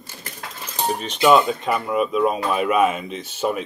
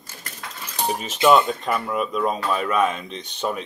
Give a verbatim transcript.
If you start the camera up the wrong way round, it's on its